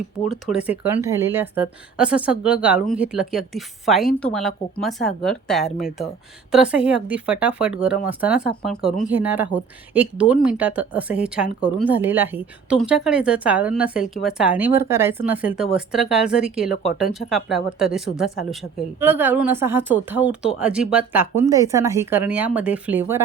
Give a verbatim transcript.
पूड थोडेसे कण राहिलेले असतात असं सगळं गाळून घेतलं की अगदी फाईन तुम्हाला कोकमा सागर तयार मिळतं। तर असं हे अगदी फटाफट गरम असतानाच आपण करून घेणार आहोत। एक दोन मिनिटात असं हे छान करून झालेलं आहे। तुमच्याकडे जर चाळण नसेल किंवा चाळणीवर करायचं नसेल तर वस्त्रगाळ जरी केलं कॉटनच्या कापडावर तरी सुद्धा चालू शकेल। सगळं गाळून असा हा चोथा उरतो, अजिबात टाकून द्यायचा नाही कारण यामध्ये फ्लेवर